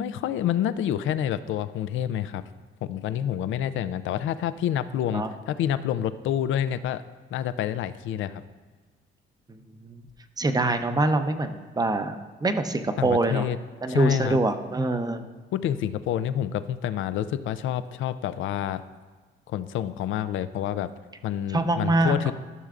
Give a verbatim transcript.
ไม่ค่อยมันน่าจะอยู่แค่ในแบบตัวกรุงเทพไหมครับผมตอนนี้ผมก็ไม่แน่ใจเหมือนกันแต่ว่าถ้าถ้าพี่นับรวมเนาะถ้าพี่นับรวมรถตู้ด้วยเนี่ยก็น่าจะไปได้หลายที่เลยครับอืมเสียดายเนาะบ้านเราไม่เหมือนบ่าไม่เหมือนสิงคโปต่างประเทร์เลยเนาะศมันดูใช่ครับ สะดวกเออพูดถึงสิงคโปร์เนี่ยผมก็เพิ่งไปมารู้สึกว่าชอบชอบแบบว่าขนส่งเขามากเลยเพราะว่าแบบมันชอบมันทั่วถึงมากๆ